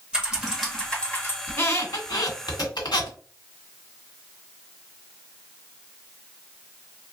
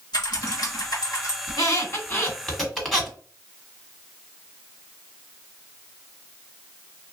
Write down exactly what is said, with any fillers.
(no speech)